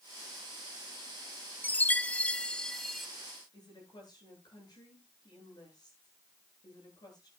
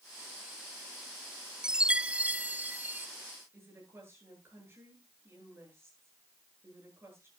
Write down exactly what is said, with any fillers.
Is it a question of country? He enlists. Is it a question